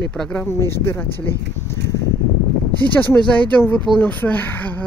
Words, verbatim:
программами избирателей. Сейчас мы зайдем, выполним